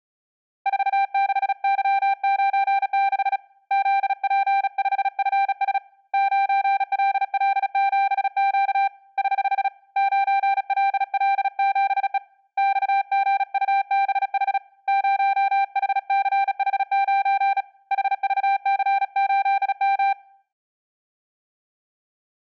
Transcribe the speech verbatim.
(no speech)